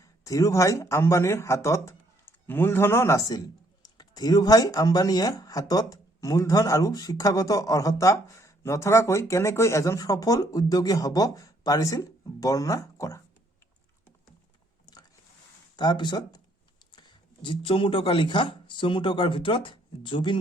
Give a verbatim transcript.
ধীৰুভাই আম্বানীৰ হাতত মূলধনো নাছিল। ধীৰুভাই আম্বানীয়ে হাতত মূলধন আৰু শিক্ষাগত অৰ্হতা নথকাকৈ কেনেকৈ এজন সফল উদ্যোগী হ'ব পাৰিছিল বৰ্ণনা কৰা। তাৰপিছত যি চমুটকা লিখা, চমুটকাৰ ভিতৰত জুবিন